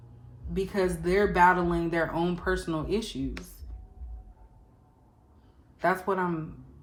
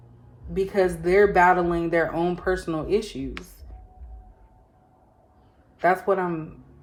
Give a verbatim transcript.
because they're battling their own personal issues. That's what I'm